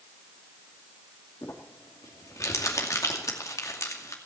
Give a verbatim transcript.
(no speech)